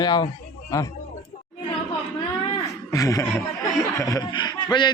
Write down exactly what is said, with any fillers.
ไม่เอาอ่ะไม่ใช่